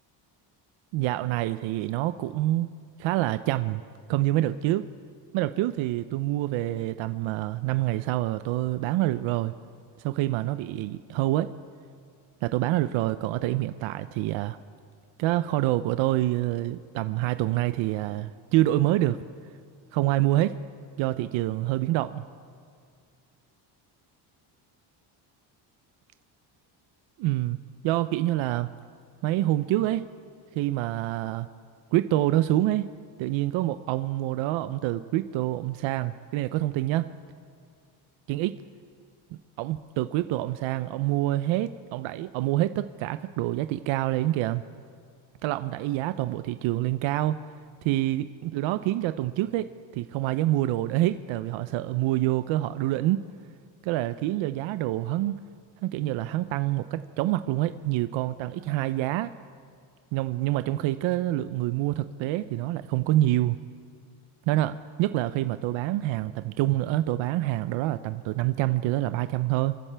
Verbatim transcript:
Dạo này thì nó cũng khá là chậm, không như mấy đợt trước. Mấy đợt trước thì tôi mua về tầm ờ, năm ngày sau rồi tôi bán ra được rồi. Sau khi mà nó bị hư ấy là tôi bán ra được rồi. Còn ở thời điểm hiện tại thì à, cái kho đồ của tôi ờ, tầm hai tuần nay thì à, chưa đổi mới được, không ai mua hết do thị trường hơi biến động. Ừm, do kiểu như là mấy hôm trước ấy, khi mà crypto nó xuống ấy, tự nhiên có một ông mua đó, ông từ crypto ông sang, cái này là có thông tin nhá, Gen X, ông từ crypto ông sang, ông mua hết, ông đẩy, ông mua hết tất cả các đồ giá trị cao lên kìa, tức là ông đẩy giá toàn bộ thị trường lên cao, thì từ đó khiến cho tuần trước ấy thì không ai dám mua đồ nữa hết, tại vì họ sợ mua vô cái họ đu đỉnh, cái là khiến cho giá đồ hắn hắn kiểu như là hắn tăng một cách chóng mặt luôn ấy, nhiều con tăng x hai giá, nhưng nhưng mà trong khi cái lượng người mua thực tế thì nó lại không có nhiều. Đó nè, nhất là khi mà tôi bán hàng tầm trung nữa, tôi bán hàng đó là tầm từ năm trăm cho tới là ba trăm thôi.